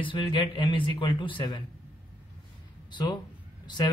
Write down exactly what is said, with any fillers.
this will get m is equal to seven. So seven